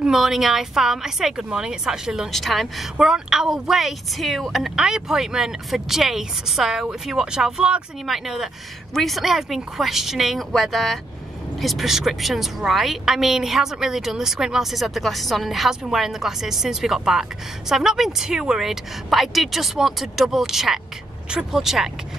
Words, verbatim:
Good morning, iFam. I say good morning, it's actually lunchtime. We're on our way to an eye appointment for Jace. So if you watch our vlogs, then you might know that recently I've been questioning whether his prescription's right. I mean, he hasn't really done the squint whilst he's had the glasses on, and he has been wearing the glasses since we got back. So I've not been too worried, but I did just want to double check, triple check,